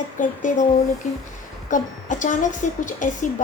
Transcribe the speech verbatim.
करते रहो, लेकिन कब अचानक से कुछ ऐसी